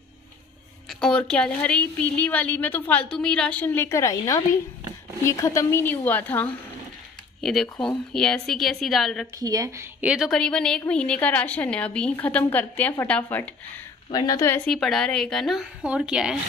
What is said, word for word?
और क्या, अरे पीली वाली मैं तो फालतू में ही राशन लेकर आई ना, अभी ये ख़त्म ही नहीं हुआ था। ये देखो, ये ऐसी की ऐसी दाल रखी है। ये तो करीबन एक महीने का राशन है, अभी ख़त्म करते हैं फटाफट, वरना तो ऐसे ही पड़ा रहेगा ना। और क्या है,